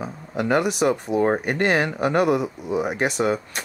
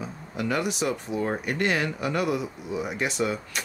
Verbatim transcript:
another subfloor, and then another, I guess a